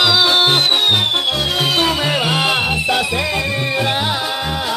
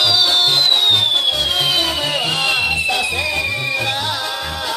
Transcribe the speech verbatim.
(no speech)